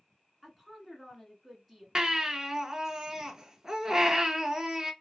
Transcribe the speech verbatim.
I pondered on it a good deal.